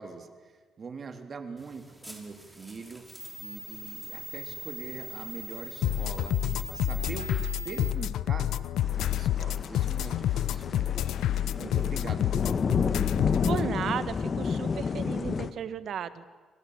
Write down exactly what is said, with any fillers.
vão me ajudar muito com o meu filho e, e até escolher a melhor escola, saber o que perguntar na escola. Muito obrigado. Por nada, fico super feliz em ter te ajudado.